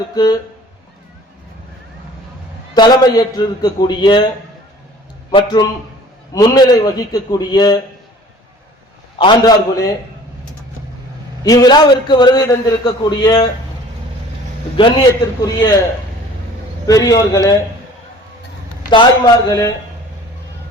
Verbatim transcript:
தலைமையேற்றிருக்கக்கூடிய மற்றும் முன்னிலை வகிக்கக்கூடிய ஆன்றார்களே, இவ்விழாவிற்கு வருகை தந்திருக்கக்கூடிய கண்ணியத்திற்குரிய பெரியோர்களே, தாய்மார்களே,